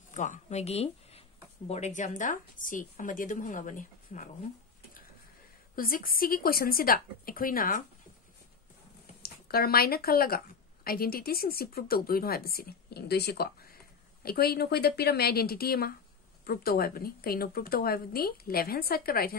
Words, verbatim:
ko noigi board exam da si amadi adum hangabani marhum huzik sigi question sida ekhoina karmaina khallaga identity sing si proof to doino habisini ingdoisi ko ekoi no khoi da piram identity ma proof to habani kaino proof to habani left hand side ka right hand